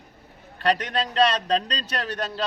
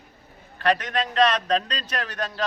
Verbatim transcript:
కఠినంగా దండించే విధంగా